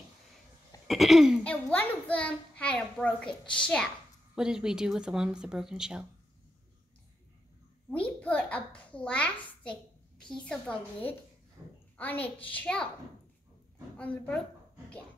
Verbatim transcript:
And one of them had a broken shell. What did we do with the one with the broken shell? We put a plastic piece of a lid on its shell, on the broken